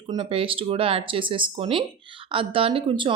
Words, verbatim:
పెట్టుకున్న పేస్ట్ కూడా యాడ్ చేసేసుకొని దాన్ని కొంచెం